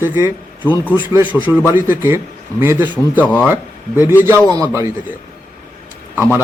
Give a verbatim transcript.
থেকে চুন খুসলে শ্বশুর বাড়ি থেকে মেয়েদের শুনতে হয় বেরিয়ে যাও আমার বাড়ি থেকে। আমার